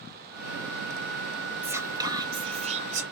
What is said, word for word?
Sometimes the things